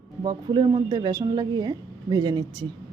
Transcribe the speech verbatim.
বকফুলের মধ্যে বেসন লাগিয়ে ভেজে নিচ্ছি।